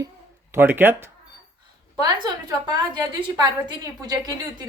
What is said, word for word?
थोडक्यात. पण सोनूचे पप्पा ज्या दिवशी पार्वतीने पूजा केली होती